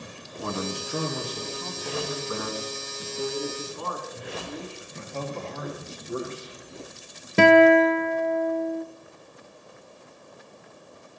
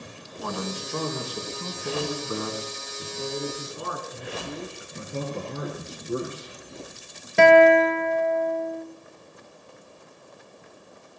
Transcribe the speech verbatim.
One of them's German, so I can't say it as bad. It's very different part. My tongue behind is worse.